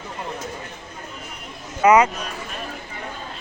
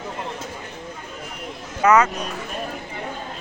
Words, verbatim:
আট